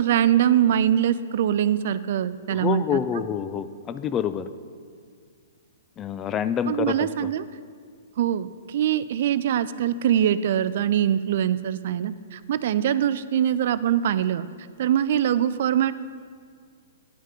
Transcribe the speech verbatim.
Random mindless स्क्रॉलिंगसारखं त्याला हो, हो, म्हणतात हो, ना? हो, हो. अगदी बरोबर. अ, रँडम मग करत मला असतो. सांगा हो, की हे जे आजकाल क्रिएटर्स आणि इन्फ्लुएन्सर्स आहे ना, मग त्यांच्या दृष्टीने जर आपण पाहिलं, तर मग हे लघु फॉर्मॅट